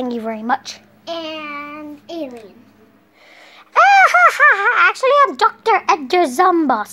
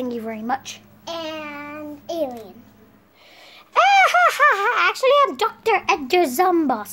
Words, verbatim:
Thank you very much. And alien. Actually, I'm Doctor Edgar Zambas.